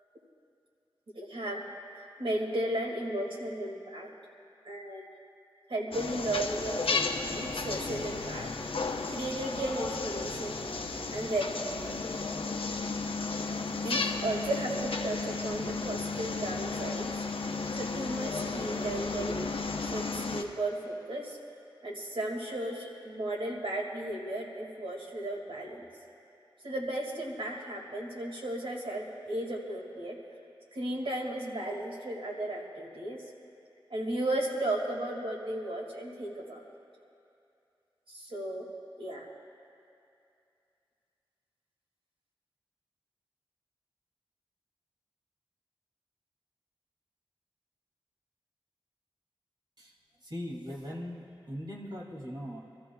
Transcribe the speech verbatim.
They have mental and emotional impact and helping in learning and creativity, social impact, creativity and inspiration, and well-being. We also have to touch upon the positive downsides. So too much screen time can affect sleep or focus, and some shows model bad behavior if watched without balance. So the best impact happens when shows are self age appropriate, screen time is balanced with other activities, and viewers talk about what they watch and think about it. So yeah. See, when when Indian cartoons, you know,